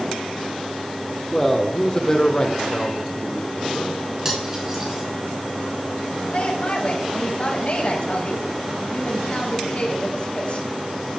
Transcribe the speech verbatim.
Well, who's a better right to tell this movie? Say it my way. When you thought it made, I tell you. You and Sal dictated it was good.